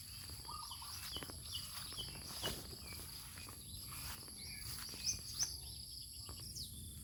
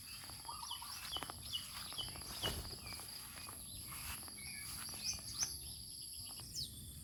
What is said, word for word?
(no speech)